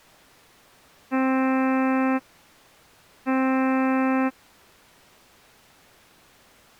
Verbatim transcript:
(no speech)